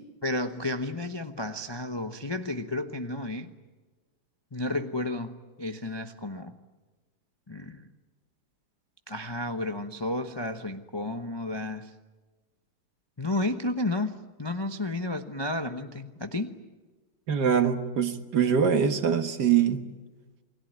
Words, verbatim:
Pero que a mí me hayan pasado, fíjate que creo que no, ¿eh? No recuerdo escenas como, mm, ajá, o vergonzosas o incómodas. No, ¿eh? Creo que no. No, no se me viene bas- nada a la mente. ¿A ti? Qué raro, pues, pues yo a esas sí.